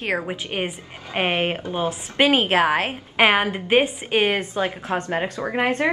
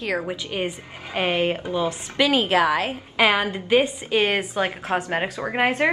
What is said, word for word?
here, which is a little spinny guy, and this is like a cosmetics organizer.